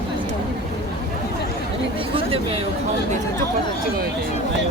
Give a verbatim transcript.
이것 때문에 가운데 저쪽 가서 찍어야 돼.